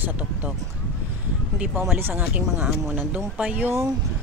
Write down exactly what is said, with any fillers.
sa tuktok. Hindi pa umalis ang aking mga amo. Nandun pa yung